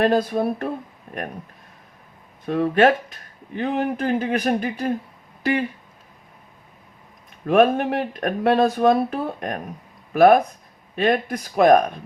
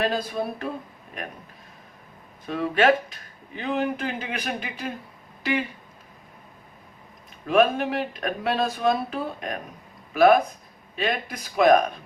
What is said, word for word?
minus one to n. So get u into integration dt t, lower limit n minus one to n plus eight square